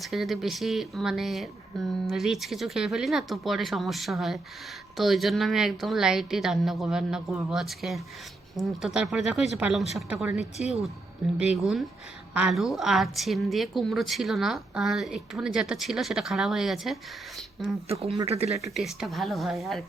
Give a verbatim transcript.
আজকে যদি বেশি মানে রিচ কিছু খেয়ে ফেলি না তো পরে সমস্যা হয়, তো ওই জন্য আমি একদম লাইটই রান্না রান্না করবো আজকে। তো তারপরে দেখো এই যে পালং শাকটা করে নিচ্ছি, বেগুন আলু আর ছিম দিয়ে। কুমড়ো ছিল না, আর একটুখানি যেটা ছিল সেটা খারাপ হয়ে গেছে, তো কুমড়োটা দিলে একটু টেস্টটা ভালো হয় আর